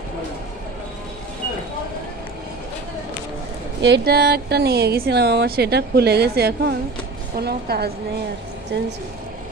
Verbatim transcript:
এইটা একটা নিয়ে গেছিলাম, আমার সেটা খুলে গেছে, এখন কোনো কাজ নেই আর চেঞ্জ